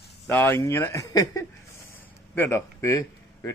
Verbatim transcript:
ഇങ്ങനെ ഇത് കണ്ടോ,